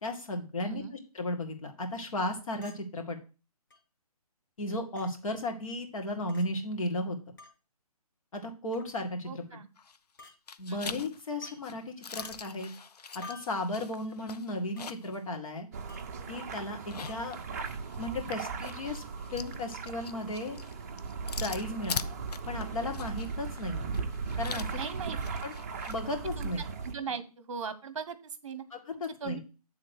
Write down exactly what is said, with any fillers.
त्या हं, सगळ्यांनी हं. तो चित्रपट बघितला. आता श्वास सारखा चित्रपट की जो ऑस्करसाठी त्याला नॉमिनेशन गेलं होतं. आता कोर्टसारखा हो चित्रपट. का? हं, हं. बरेचसे असे मराठी चित्रपट आहेत. आता साबरबोंड म्हणून नवीन चित्रपट आलाय, की त्याला एका म्हणजे प्रेस्टिजियस फिल्म फेस्टिव्हलमध्ये प्राइज मिळालं. पण आपल्याला माहीतच नाही. कारण असे नाही माहित. चित्रपट आपण मी बघतच नाही. तुमच्या तोंडून ऐकलं हो, आपण बघतच नाही ना. तुमच्या बघतच तोंडून नाही.